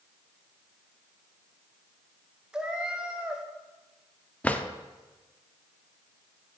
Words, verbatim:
(no speech)